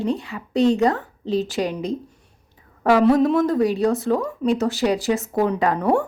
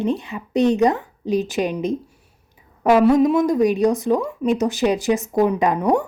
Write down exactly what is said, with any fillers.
హ్యాపీగా లీడ్ చేయండి. ముందు ముందు వీడియోస్లో మీతో షేర్ చేసుకుంటాను.